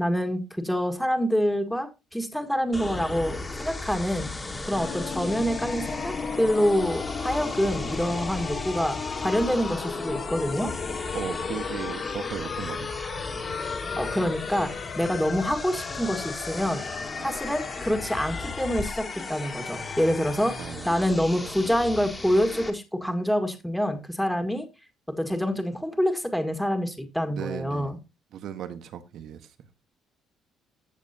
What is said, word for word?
나는 그저 사람들과 비슷한 사람인 거라고 생각하는 그런 어떤 저면에 깔린 생각들로 하여금 이러한 욕구가 발현되는 것일 수도 있거든요. 어, 그게 정확하게 어떤 말이죠? 어, 그러니까 내가 너무 하고 싶은 것이 있으면 사실은 그렇지 않기 때문에 시작됐다는 거죠. 예를 들어서 나는 너무 부자인 걸 보여주고 싶고 강조하고 싶으면 그 사람이 어떤 재정적인 콤플렉스가 있는 사람일 수 있다는 네, 네. 거예요. 무슨 말인지 정확히 이해했어요.